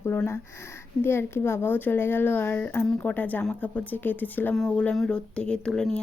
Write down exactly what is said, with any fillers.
হলো না দিয়ে আর কি বাবাও চলে গেল। আর আমি কটা জামা কাপড় যে কেচেছিলাম ওগুলো আমি রোদ থেকে তুলে নিয়ে